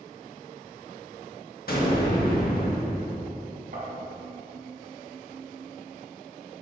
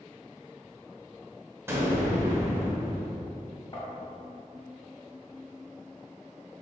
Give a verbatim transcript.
(no speech)